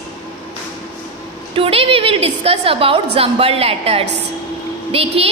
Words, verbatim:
Today we will discuss about jumbled letters. देखिए